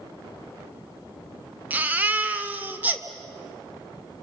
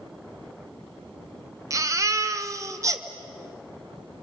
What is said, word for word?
(no speech)